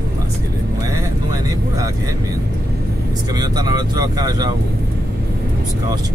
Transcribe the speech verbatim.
Nossa, ele não é, não é nem buraco, é mesmo. Esse caminhão tá na hora de trocar já o, os cáusticos.